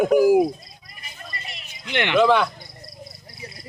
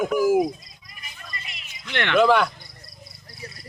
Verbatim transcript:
โอ้โหเล่นอ่ะเริ่มมา